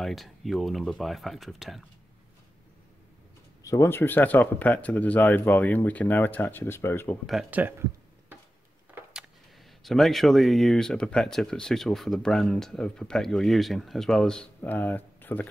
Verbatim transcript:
divide your number by a factor of ten. So once we've set our pipette to the desired volume, we can now attach a disposable pipette tip. So make sure that you use a pipette tip that's suitable for the brand of pipette you're using, as well as uh, for the